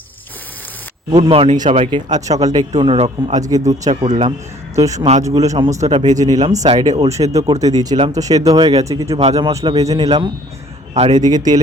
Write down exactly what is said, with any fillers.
Good morning সবাইকে। আজ সকালটা একটু অন্যরকম, আজকে দুধ চা করলাম। তো মাছগুলো সমস্তটা ভেজে নিলাম, সাইডে ওল সেদ্ধ করতে দিয়েছিলাম, তো সেদ্ধ হয়ে গেছে। কিছু ভাজা মশলা ভেজে নিলাম, আর এদিকে তেলে